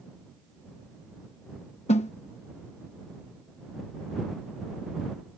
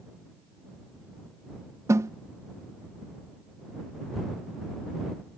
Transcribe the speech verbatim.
(no speech)